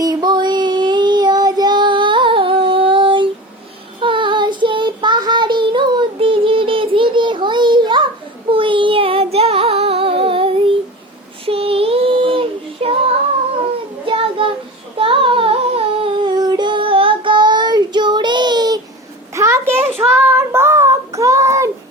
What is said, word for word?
বই যায় আর সেই পাহাড়ি নদী ধীরে ধীরে হইয়া বইয়া যায় সেই জায়গাটা আকাশ জুড়ে থাকে সর্বক্ষণ